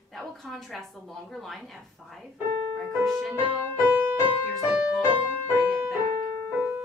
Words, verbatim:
That will contrast the longer line F five, right, crescendo, here's the goal, bring it back.